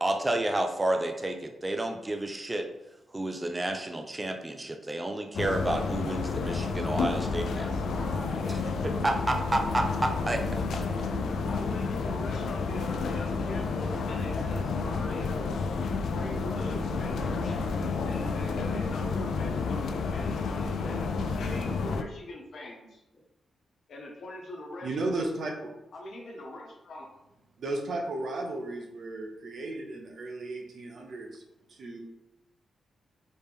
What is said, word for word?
I'll tell you how far they take it. They don't give a shit who is the national championship. They only care about who wins the Michigan-Ohio State match. Michigan fans, and it pointed to the rest. You know those type of. I mean, even the rest of those type of rivalries were created in the early eighteen hundreds to